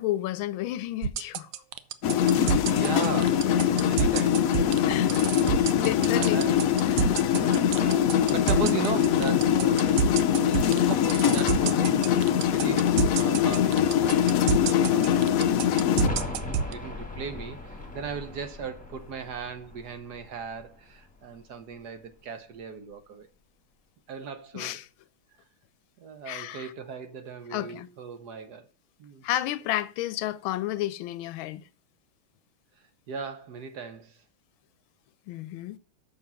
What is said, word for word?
Who wasn't waving at you? Yeah, Literally. but suppose you know that suppose that person really uh, didn't reply me, then I will just uh, put my hand behind my hair and something like that. Casually, I will walk away. I will not show. Uh, I will try to hide that I'm Okay. waving. Oh my god. Mm. Have you practiced a conversation in your head? Yeah, many times. Mm-hmm.